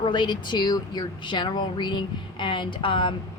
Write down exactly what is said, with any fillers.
related to your general reading, and um,